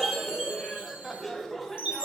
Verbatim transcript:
(no speech)